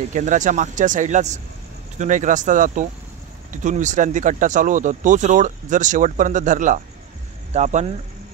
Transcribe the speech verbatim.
केंद्राच्या मागच्या साईडलाच तिथून एक रस्ता जातो, तिथून विश्रांती कट्टा चालू होतो. तोच रोड जर शेवटपर्यंत धरला तर आपण